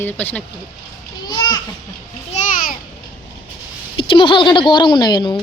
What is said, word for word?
ఇది ప్రశ్న పిచ్చి మొహాల కంటే ఘోరంగా ఉన్నావేను